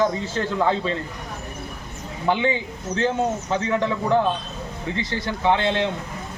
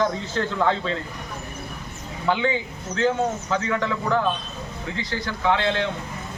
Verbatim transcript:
రిజిస్ట్రేషన్లు ఆగిపోయినాయి. మళ్ళీ ఉదయం పది గంటలకు కూడా రిజిస్ట్రేషన్ కార్యాలయం